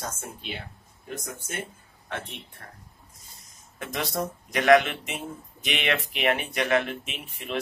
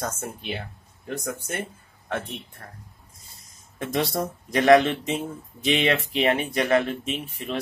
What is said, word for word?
शासन किया, जो सबसे अधिक था। तो दोस्तों जलालुद्दीन जे एफ के यानी जलालुद्दीन फिरोज